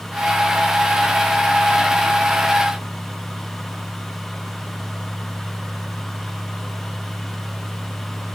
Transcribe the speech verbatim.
(no speech)